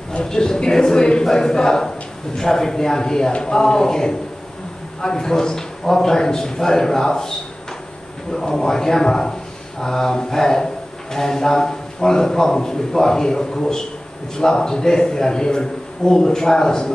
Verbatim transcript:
Just a because we've got the traffic down here on oh, the weekend. Okay. Because I've taken some photographs on my camera um, pad, and um, one of the problems we've got here, of course, it's loved to death down here, and all the trailers